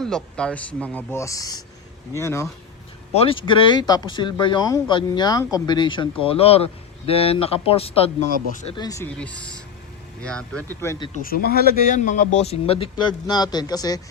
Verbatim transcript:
Loptars mga boss. Yan o. Polish gray, tapos silver yung kanyang combination color. Then, naka four stud mga boss. Ito yung series. Yan, twenty twenty-two. So, mahalaga yan mga bossing. Ma-declared natin kasi